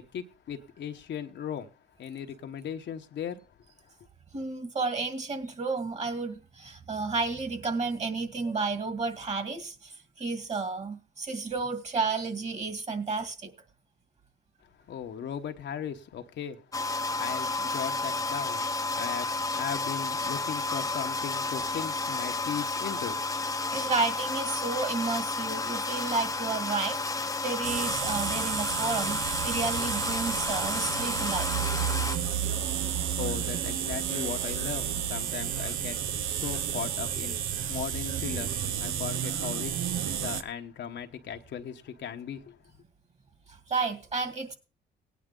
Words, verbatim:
Kick with ancient Rome. Any recommendations there? Hmm, for ancient Rome, I would uh, highly recommend anything by Robert Harris. His uh, Cicero trilogy is fantastic. Oh, Robert Harris. Okay, I'll jot that down. I have, I have been looking for something to sink my teeth into. His writing is so immersive, you feel like you are right there is uh, there in the forum. He really brings uh, history to life. Oh, that's exactly what I love. Sometimes I get so caught up in modern thrillers, I forget how rich the and dramatic actual history can be. Right, and it's